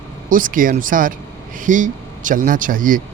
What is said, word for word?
उसके अनुसार ही चलना चाहिए।